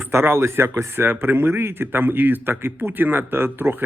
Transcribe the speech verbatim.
старались якось примирити, там і так і Путіна трохи